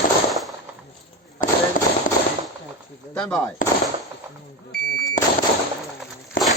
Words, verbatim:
Stand by.